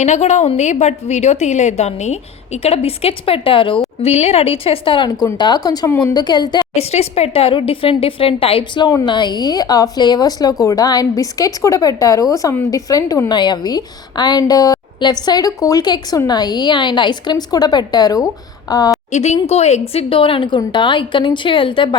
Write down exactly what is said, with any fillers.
అయినా కూడా ఉంది, బట్ వీడియో తీయలేదు దాన్ని. ఇక్కడ బిస్కెట్స్ పెట్టారు, వీళ్ళే రెడీ చేస్తారు అనుకుంటా. కొంచెం ముందుకెళ్తే పేస్ట్రీస్ పెట్టారు, డిఫరెంట్ డిఫరెంట్ టైప్స్లో ఉన్నాయి ఆ ఫ్లేవర్స్లో కూడా. అండ్ బిస్కెట్స్ కూడా పెట్టారు, సమ్ డిఫరెంట్ ఉన్నాయి అవి. And left side cool cakes ఉన్నాయి అండ్ ఐస్ క్రీమ్స్ కూడా పెట్టారు. ఇది ఇంకో ఎగ్జిట్ డోర్ అనుకుంటా. ఇక్కడ నుంచి వెళ్తే